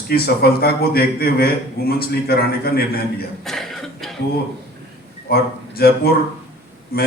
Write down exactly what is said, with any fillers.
की सफलता को देखते हुए वुमेन्स लीग कराने का निर्णय लिया। तो और जयपुर